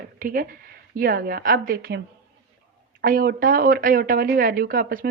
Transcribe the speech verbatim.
ठीक है, ये आ गया। अब देखें अयोटा और अयोटा वाली वैल्यू का आपस में